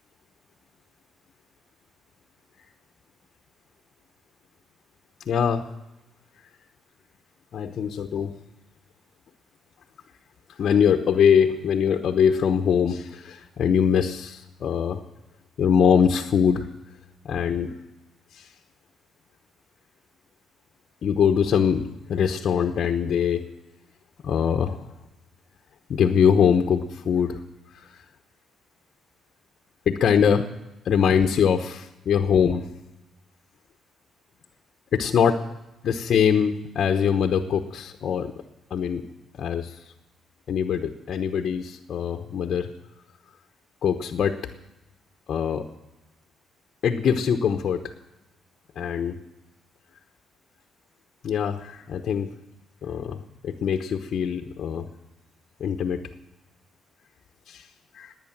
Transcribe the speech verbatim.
Yeah, I think so too. When you're away, when you're away from home, and you miss uh, your mom's food, and you go to some restaurant and they uh, give you home cooked food, it kind of reminds you of your home. It's not the same as your mother cooks, or I mean, as anybody anybody's uh, mother cooks, but uh, it gives you comfort. And yeah, I think uh, it makes you feel uh, intimate.